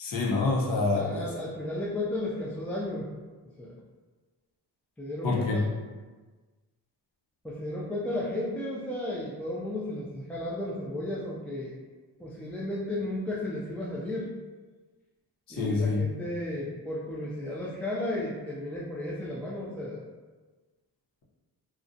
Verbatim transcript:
Sí, ¿no? O sea, Al, es- al final de cuentas les causó daño. O sea, se dieron cuenta, porque, pues se dieron cuenta la gente, o sea, y todo el mundo se les está jalando las cebollas, aunque posiblemente nunca se les iba a salir. Y sí, la sí. gente por curiosidad las jala y terminan con ellas en la mano, o sea,